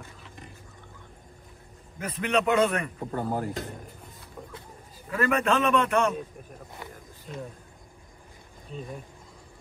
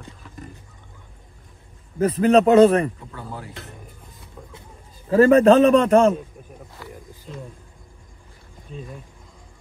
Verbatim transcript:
बिस्मिल्लाह पढ़ो से कपड़ा मारी अरे मैं धान लबा था जी है।